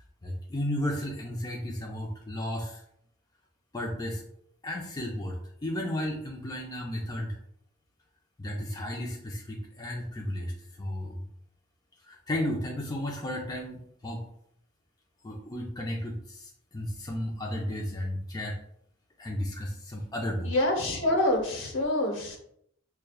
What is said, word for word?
Like universal anxieties about loss, purpose, and self worth, even while employing a method that is highly specific and privileged. So, thank you. Thank you so much for your time. Hope we- we'll connect with in some other days and chat and discuss some other more. Yeah, sure, sure.